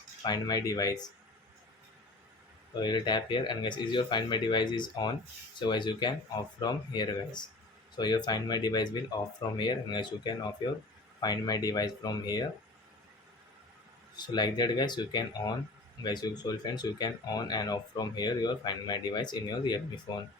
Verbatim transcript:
find my device. So I will tap here, and guys, is your find my device is on. So as you can off from here, guys. So your find my device will off from here, and guys, you can off your find my device from here. So like that, guys, you can on, guys, you sorry friends, you can on and off from here your find my device in your Realme phone.